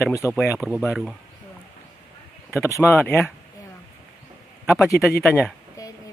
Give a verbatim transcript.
termostopo yang Purbo Baru. Ya. Tetap semangat ya. Ya. Apa cita-citanya?